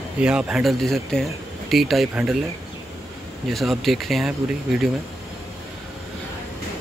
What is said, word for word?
ये आप हैंडल दे सकते हैं, टी टाइप हैंडल है जैसा आप देख रहे हैं पूरी वीडियो में।